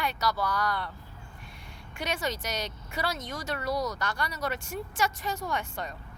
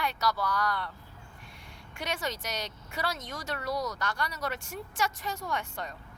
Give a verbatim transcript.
할까봐. 그래서 이제 그런 이유들로 나가는 거를 진짜 최소화했어요.